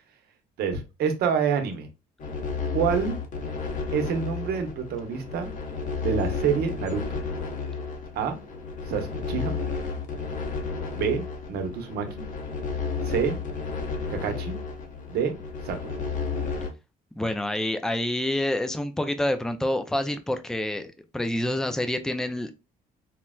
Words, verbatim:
Entonces, esta va de anime. ¿Cuál es el nombre del protagonista de la serie Naruto? A. Sasuke Uchiha. B. Naruto Uzumaki. C. Kakashi. D. Sakura. Bueno, ahí, ahí es un poquito de pronto fácil porque preciso esa serie tiene el,